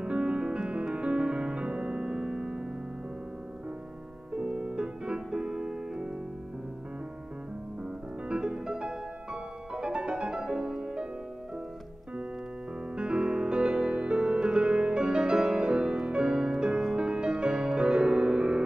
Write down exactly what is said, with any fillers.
(no speech)